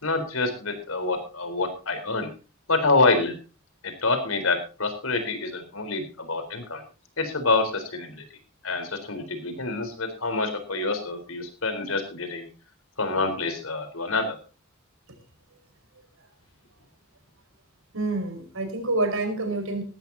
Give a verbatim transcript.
not just with uh, what uh, what I earn, but how I live. It taught me that prosperity isn't only about income; it's about sustainability, and sustainability begins with how much of yourself you spend just getting from one place uh, to another. Hmm. I think over time commuting